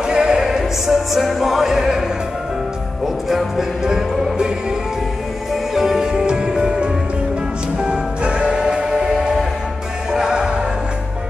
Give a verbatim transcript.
Srdce moje, odkiaľ tebe volíš.